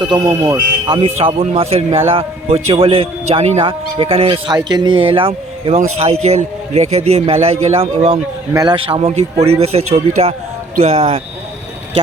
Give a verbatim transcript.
তম মোড়। আমি শ্রাবণ মাসের মেলা হচ্ছে বলে জানি না, এখানে সাইকেল নিয়ে এলাম এবং সাইকেল রেখে দিয়ে মেলায় গেলাম এবং মেলার সামগ্রিক পরিবেশের ছবিটা